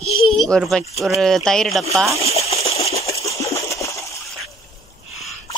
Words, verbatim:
ஒரு பக் ஒரு தயிர் டப்பா,